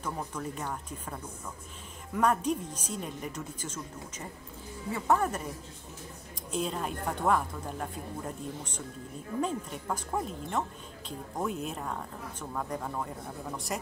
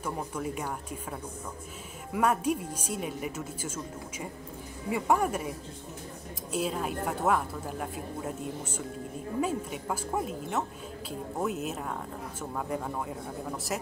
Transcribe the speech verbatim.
molto legati fra loro, ma divisi nel giudizio su Duce. Mio padre era infatuato dalla figura di Mussolini, mentre Pasqualino, che poi era, insomma, avevano, avevano sette